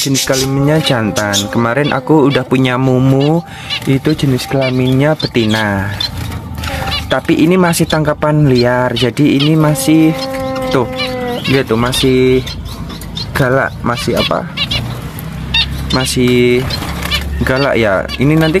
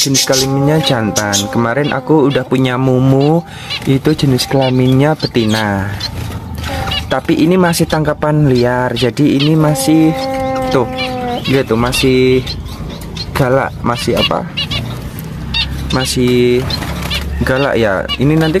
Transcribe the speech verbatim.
Jenis kelaminnya jantan. Kemarin aku udah punya Mumu, itu jenis kelaminnya betina. Tapi ini masih tangkapan liar, jadi ini masih tuh, lihat tuh masih galak, masih apa? Masih galak ya. Ini nanti